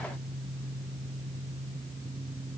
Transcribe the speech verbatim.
(no speech)